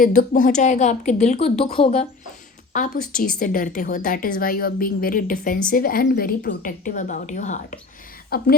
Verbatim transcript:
दुख पहुंचाएगा, आपके दिल को दुख होगा, आप उस चीज़ से डरते हो. That is why you are being very defensive and very protective about your heart. अपने